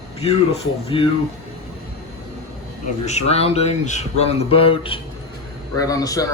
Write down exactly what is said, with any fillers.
Beautiful view of your surroundings, running the boat right on the center